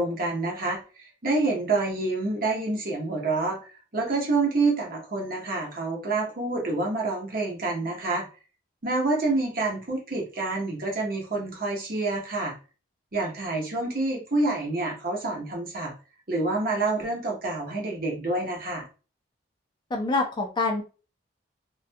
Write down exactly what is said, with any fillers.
รวมกันนะคะได้เห็นรอยยิ้มได้ยินเสียงหัวเราะแล้วก็ช่วงที่แต่ละคนนะคะเขากล้าพูดหรือว่ามาร้องเพลงกันนะคะแม้ว่าจะมีการพูดผิดกันก็จะมีคนคอยเชียร์ค่ะอยากถ่ายช่วงที่ผู้ใหญ่เนี่ยเขาสอนคำศัพท์หรือว่ามาเล่าเรื่องเก่าๆให้เด็กๆด้วยนะคะ สำหรับของการ